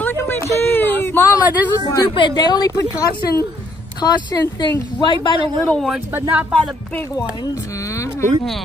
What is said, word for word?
Look at my teeth. Mama, this is stupid. They only put caution, caution things right by the little ones, but not by the big ones. Mm-hmm.